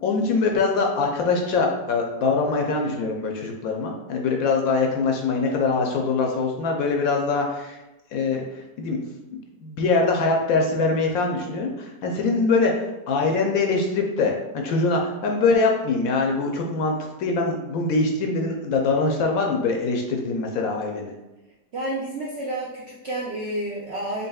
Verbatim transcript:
Onun için böyle biraz daha arkadaşça, eee, davranmayı falan düşünüyorum böyle çocuklarıma. Hani böyle biraz daha yakınlaşmayı, ne kadar asi olurlarsa olsunlar böyle biraz daha, eee, ne diyeyim, bir yerde hayat dersi vermeyi falan düşünüyorum. Hani senin böyle aileni de eleştirip de hani çocuğuna ben böyle yapmayayım ya, hani bu çok mantıklı değil, ben bunu değiştireyim dediğin da davranışlar var mı böyle eleştirdiğin mesela aileni? Yani biz mesela küçükken e,